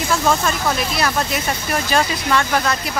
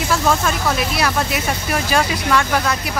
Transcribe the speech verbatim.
पास बहुत सारी क्वालिटी यहाँ पर देख सकते हो। जस्ट स्मार्ट बाजार के